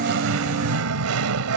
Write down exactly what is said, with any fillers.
(no speech)